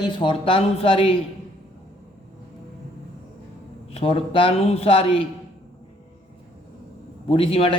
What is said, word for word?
শর্তানুসারে শর্তানুসারে পরিসীমাটা